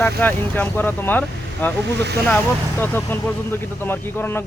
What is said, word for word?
টাকা ইনকাম করা তোমার উপযুক্ত না হবো ততক্ষণ পর্যন্ত কিন্তু তোমার কি করানো